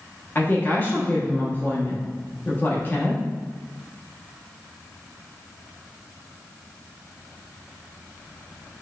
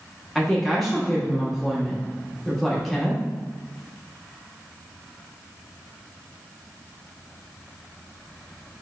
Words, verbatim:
"I think I shall give him employment," replied Kenneth.